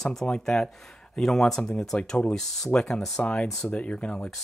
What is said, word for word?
something like that. You don't want something that's like totally slick on the sides so that you're going to like